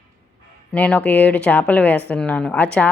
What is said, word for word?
నేను ఒక ఏడు చేపలు వేస్తున్నాను. ఆ చేప